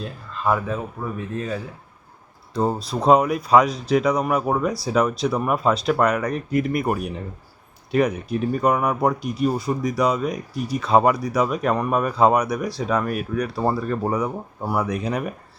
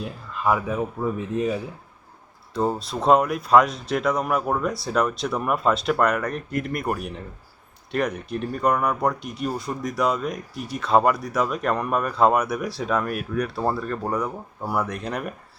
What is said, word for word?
হাড় দেখো পুরো বেরিয়ে গেছে। তো শুকা হলেই ফার্স্ট যেটা তোমরা করবে সেটা হচ্ছে তোমরা ফার্স্টে পায়রাটাকে কৃমি করিয়ে নেবে, ঠিক আছে। কৃমি করানোর পর কী কী ওষুধ দিতে হবে, কী কী খাবার দিতে হবে, কেমনভাবে খাবার দেবে সেটা আমি এ টু জেড তোমাদেরকে বলে দেবো, তোমরা দেখে নেবে।